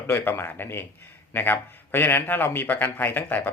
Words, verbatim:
โดยประมาทนั่นเองนะครับเพราะฉะนั้นถ้าเรามีประกันภัยตั้งแต่